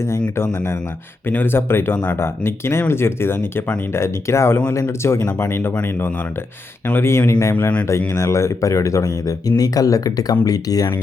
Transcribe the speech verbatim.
ഞാൻ ഇങ്ങോട്ട് വന്നിട്ടുണ്ടായിരുന്നു. പിന്നെ ഒരു സെപ്പറേറ്റ് വന്നാട്ടാ. നിക്കിനെ വിളിച്ച് വരുത്തിയതാണ്. നിക്ക് പണിയുണ്ട്. നിക്ക് രാവിലെ മുതൽ എൻ്റെ അടുത്ത് ചോദിക്കണം പണിയുണ്ടോ പണിയുണ്ടോ എന്ന് പറഞ്ഞിട്ട്. ഞങ്ങളൊരു ഈവനിങ് ടൈമിലാണ് കേട്ടോ ഇങ്ങനെയുള്ള ഈ പരിപാടി തുടങ്ങിയത്. ഇന്ന് ഈ കല്ലൊക്കെ ഇട്ട് കംപ്ലീറ്റ് ചെയ്യുകയാണെങ്കിൽ